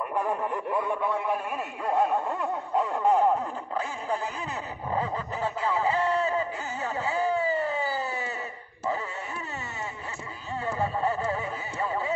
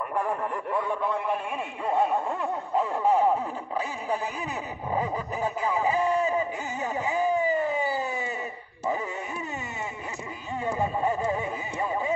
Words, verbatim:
Penggalan skor lapangan kali ini Johan Rus Alfa tujuh Prin kali ini Robot dengan Jalan iya yes kali ini dibiarkan saja oleh yang